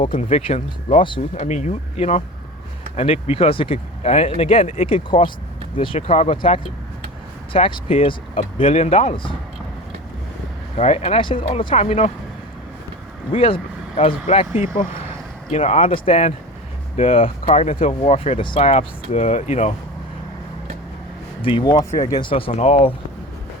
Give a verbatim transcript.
conviction lawsuit. I mean, you you know, and it because it could, and again, it could cost the Chicago tax taxpayers a billion dollars, right? And I say it all the time, you know, we as as black people, you know, I understand the cognitive warfare, the psyops, the you know, the warfare against us on all